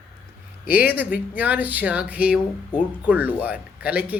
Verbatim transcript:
ഏത് വിജ്ഞാന ശാഖയും ഉൾക്കൊള്ളുവാൻ കലയ്ക്ക്